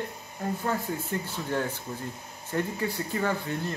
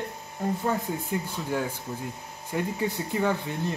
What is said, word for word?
On voit ces cinq qui sont derrière Escrosi. C'est-à-dire que ce qui va venir